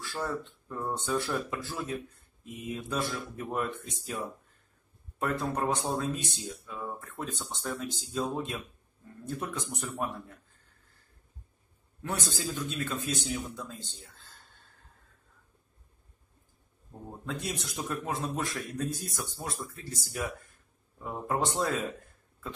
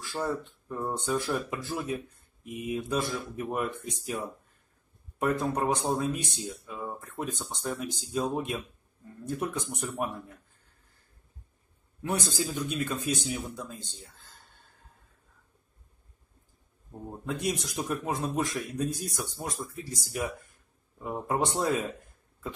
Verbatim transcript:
разрушают, совершают поджоги и даже убивают христиан. Поэтому православной миссии приходится постоянно вести диалоги не только с мусульманами, но и со всеми другими конфессиями в Индонезии. Вот. Надеемся, что как можно больше индонезийцев сможет открыть для себя православие,